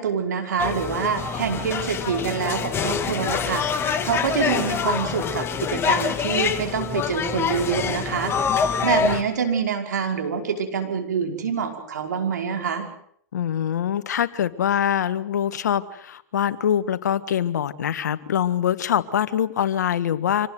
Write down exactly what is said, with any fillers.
ตูนนะคะหรือว่าแข่งกินเศรษฐีกันแล้วของครอบครัวนะคะเขาก็จะมีความสุขกับกิจกรรมที่ไม่ต้องไปเจอคนเยอะๆนะคะแบบนี้จะมีแนวทางหรือว่ากิจกรรมอื่นๆที่เหมาะกับเขาบ้างไหมอะคะอืมถ้าเกิดว่าลูกๆชอบวาดรูปแล้วก็เกมบอร์ดนะครับลองเวิร์กช็อปวาดรูปออนไลน์หรือว่า